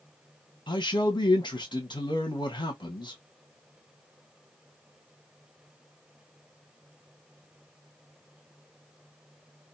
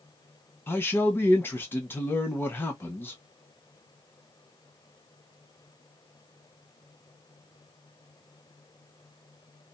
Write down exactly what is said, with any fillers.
I shall be interested to learn what happens.